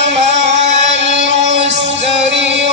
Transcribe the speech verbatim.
(no speech)